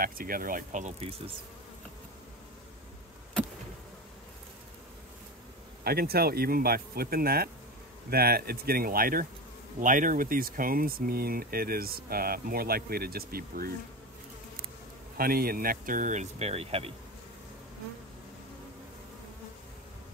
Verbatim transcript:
back together like puzzle pieces. I can tell even by flipping that, that it's getting lighter. Lighter with these combs mean it is uh, more likely to just be brewed. Honey and nectar is very heavy.